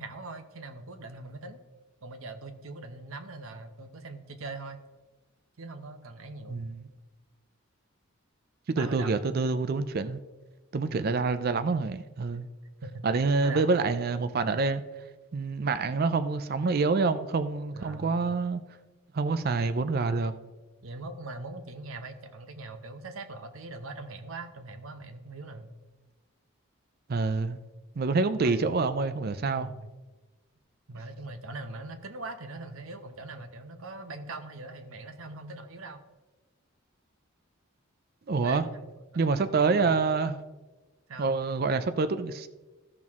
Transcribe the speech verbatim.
khảo thôi, khi nào mình quyết định là mình mới tính. Còn bây giờ tôi chưa quyết định lắm nên là tôi cứ xem chơi chơi thôi, chứ không có cần ấy nhiều. Ừ. Chứ tôi Ông tôi kiểu tôi tôi tôi muốn chuyển, tôi muốn chuyển ra ra, ra lắm rồi. Ừ. Ở đây với với lại một phần ở đây mạng nó không, sóng nó yếu không không không à, có không có xài bốn G được. Vậy mốt mà muốn chuyển nhà phải chọn cái nhà kiểu sát sát lộ tí, đừng có trong hẻm quá, trong hẻm quá mạng không yếu nè. Ờ, mà có thấy cũng tùy chỗ à ông ơi, không hiểu sao. Mà nói chung là chỗ nào mà nó kín quá thì nó thường sẽ yếu, còn chỗ nào mà kiểu nó có ban công hay gì đó thì mạng nó sẽ không không tới nỗi yếu đâu. Ủa, Đấy, nhưng mà sắp tới uh, gọi là sắp tới tốt